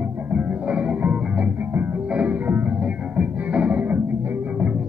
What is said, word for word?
(no speech)